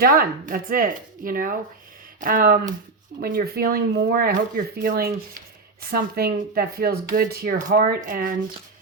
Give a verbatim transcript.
done. That's it, you know. Um, when you're feeling more, I hope you're feeling something that feels good to your heart, and